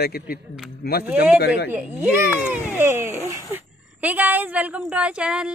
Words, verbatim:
मस्त जंप करेगा ये। Hey guys, welcome to our channel.